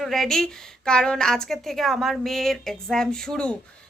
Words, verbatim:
Ready, কারণ আজকের থেকে আমার মেয়ের এক্সাম শুরু।